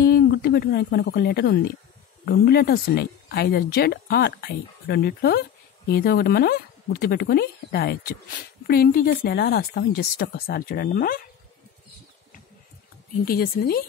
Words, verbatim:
గుర్తుపెట్టుకోవడానికి మనకు ఒక లెటర్ ఉంది, రెండు లెటర్స్ ఉన్నాయి, ఐదర్ జెడ్ ఆర్ ఐ, రెండిట్లో ఏదో ఒకటి మనం గుర్తుపెట్టుకుని రాయొచ్చు. ఇప్పుడు ఇంటీజర్స్ని ఎలా రాస్తామో జస్ట్ ఒక్కసారి చూడండి అమ్మా. ఇంటీజర్స్ అనేది